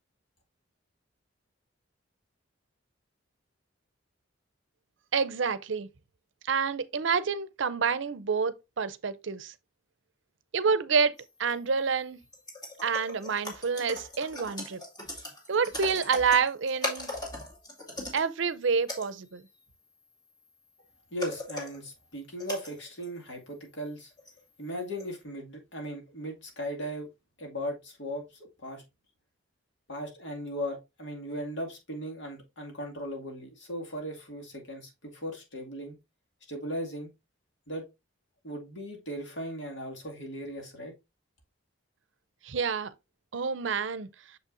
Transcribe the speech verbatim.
Exactly. And imagine combining both perspectives. You would get adrenaline and mindfulness in one trip. You would feel alive in every way possible. Yes, and speaking of extreme hypotheticals, imagine if mid I mean mid skydive a bird swaps past past and you are I mean you end up spinning un- uncontrollably. So for a few seconds before stabling stabilizing, that would be terrifying and also hilarious, right? Yeah. Oh man.